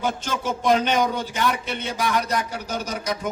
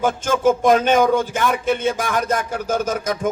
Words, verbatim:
बच्चों को पढ़ने और रोजगार के लिए बाहर जाकर दर दर का